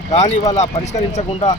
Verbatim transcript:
కానీ వాళ్ళ పరిష్కరించకుండా